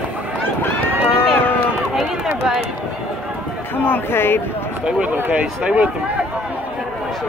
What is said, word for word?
Hang in there, bud. Come on, Cade. Stay with them, Cade. Stay with them.